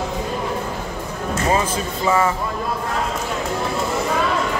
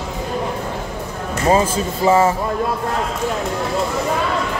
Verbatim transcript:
Come on, Superfly.